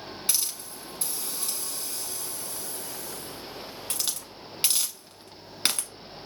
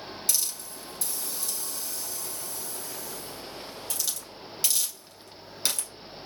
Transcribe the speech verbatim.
(no speech)